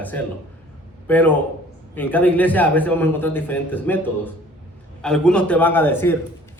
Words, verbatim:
hacerlo. Pero en cada iglesia a veces vamos a encontrar diferentes métodos. Algunos te van a decir,